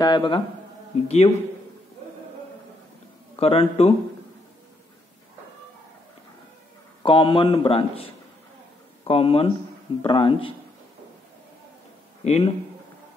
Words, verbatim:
काय बघा, give current two common branch common branch इन